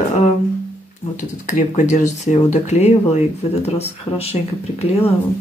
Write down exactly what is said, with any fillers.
Вот этот крепко держится, я его доклеивала и в этот раз хорошенько приклеила его.